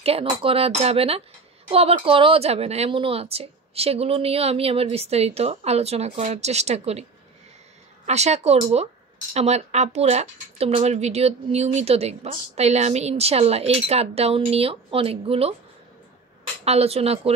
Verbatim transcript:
কেন করা যাবে না ও আবার করাও যাবে না এমনও আছে, সেগুলো নিয়েও আমি আমার বিস্তারিত আলোচনা করার চেষ্টা করি। আশা করব আমার আপুরা তোমরা আমার ভিডিও নিয়মিত দেখবা, তাইলে আমি ইনশাল্লাহ এই কাট ডাউন নিয়েও অনেকগুলো আলোচনা করে